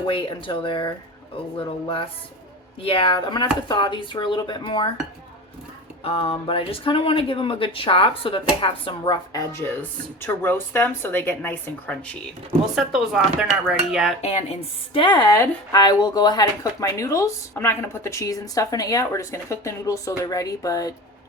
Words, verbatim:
wait until they're a little less. Yeah, I'm gonna have to thaw these for a little bit more. Um, but I just kind of want to give them a good chop so that they have some rough edges to roast them so they get nice and crunchy. We'll set those off. They're not ready yet. And instead, I will go ahead and cook my noodles. I'm not going to put the cheese and stuff in it yet. We're just going to cook the noodles so they're ready, but